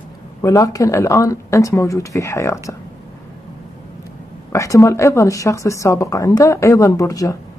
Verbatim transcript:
ولكن الآن أنت موجود في حياته. واحتمال أيضا الشخص السابق عنده أيضا برجه